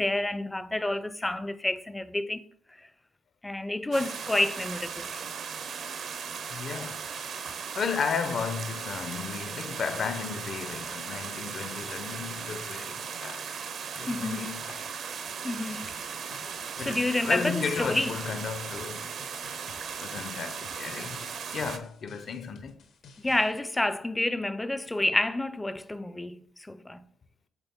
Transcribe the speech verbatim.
there, and you have that all the sound effects and everything, and it was quite memorable. Yeah. Well, I have watched this uh, movie, I think ba- back in the day, like nineteen twenties, I think it was very fast. This movie. But So, do you well, remember the the theater was full story? kind of, so it wasn't that scary. Yeah, you were saying something? Yeah, I was just asking, do you remember the story? I have not watched the movie so far.